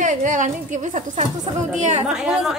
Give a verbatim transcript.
Running T V satu-satu seru dia.